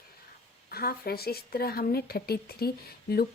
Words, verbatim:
हाँ फ्रेंड्स, इस तरह हमने थर्टी थ्री लूप